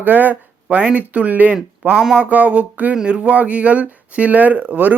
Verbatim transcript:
பயணித்துள்ளேன். பாமகவுக்கு நிர்வாகிகள் சிலர் வரும்